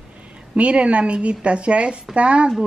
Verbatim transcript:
Miren, amiguitas, ya está